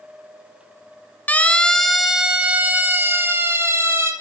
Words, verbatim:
(no speech)